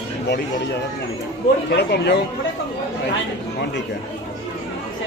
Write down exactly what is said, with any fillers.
Body body ज़्यादा घुमानी है, थोड़ा कम जाओ। हाँ ठीक है।